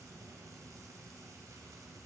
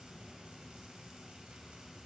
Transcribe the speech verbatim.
(no speech)